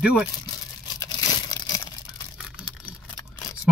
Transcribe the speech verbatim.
do it.